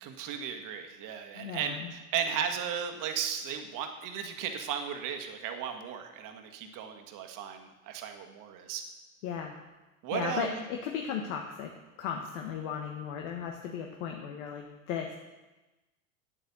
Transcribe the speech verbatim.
Completely agree. Yeah, and and Yeah. and has a like s- they want even if you can't define what it is, you're like, I want more, and I'm gonna keep going until I find I find what more is. What Yeah, but um it could become toxic, constantly wanting more. There has to be a point where you're like, "This